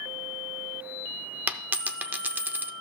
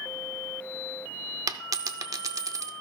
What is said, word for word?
(no speech)